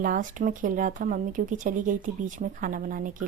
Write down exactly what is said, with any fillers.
Last में खेल रहा था। मम्मी क्योंकि चली गई थी बीच में खाना बनाने के लिए।